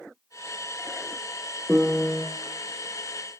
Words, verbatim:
(no speech)